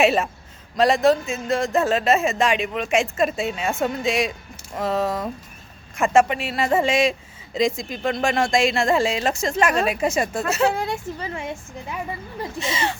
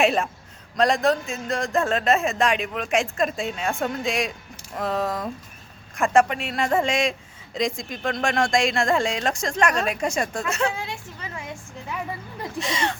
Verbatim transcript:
खायला. मला दोन तीन दिवस झालं ना ह्या दाढीमुळे काहीच करता येई नाही. असं म्हणजे खाता पण येईना झाले, रेसिपी पण बनवता येईना झाले, लक्षच लागत नाही कशातच.